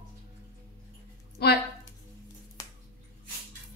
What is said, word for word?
Ouais.